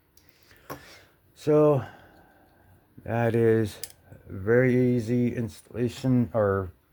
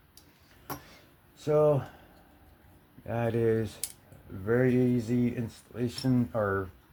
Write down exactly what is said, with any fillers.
So that is very easy installation or